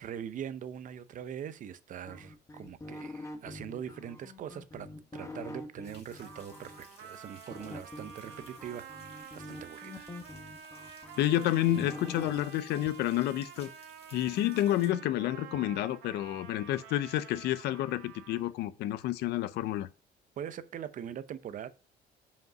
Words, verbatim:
reviviendo una y otra vez y estar como que haciendo diferentes cosas para tratar de obtener un resultado perfecto. Es una fórmula bastante repetitiva, bastante aburrida. Sí, yo también he escuchado hablar de ese anime, pero no lo he visto. Y sí, tengo amigos que me lo han recomendado, pero, pero entonces tú dices que sí es algo repetitivo, como que no funciona la fórmula. Puede ser que la primera temporada